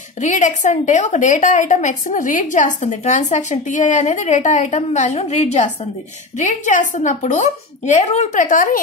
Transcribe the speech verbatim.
Read X అంటే ఒక data item X ని రీడ్ చేస్తుంది. ట్రాన్సాక్షన్ టిఐ అనేది డేటా ఐటమ్ వాల్యూని రీడ్ చేస్తుంది. రీడ్ చేస్తున్నప్పుడు ఏ రూల్ ప్రకారం